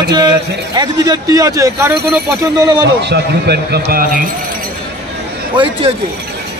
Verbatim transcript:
একদিকে টি আছে, কারোর কোনো পছন্দ হলে ভালো। ওই চেয়ে